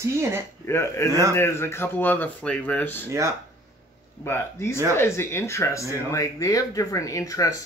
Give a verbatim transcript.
tea in it. Yeah, and yeah. then there's a couple other flavors. Yeah. But these yeah. guys are interesting. Yeah. Like, they have different interests.